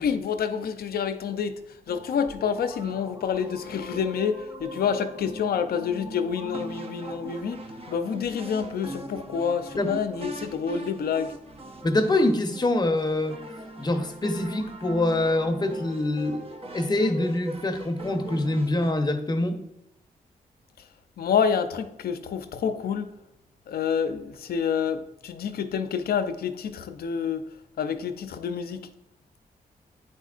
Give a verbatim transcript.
Oui, bon, t'as compris ce que je veux dire avec ton date. Genre, tu vois, tu parles facilement, vous parlez de ce que vous aimez, et tu vois, à chaque question, à la place de juste dire oui, non, oui, oui, non, oui, oui, bah vous dérivez un peu sur pourquoi, sur l'année, c'est drôle, des blagues. Mais t'as pas une question euh, genre spécifique pour euh, en fait l- essayer de lui faire comprendre que je l'aime bien indirectement? Moi, il y a un truc que je trouve trop cool, euh, c'est, euh, tu dis que t'aimes quelqu'un avec les titres de, avec les titres de musique.